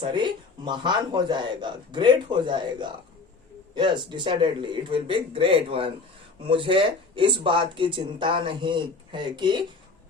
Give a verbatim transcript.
शरीर महान हो जाएगा, ग्रेट हो जाएगा। Yes, decidedly it will be great one. मुझे इस बात की चिंता नहीं है कि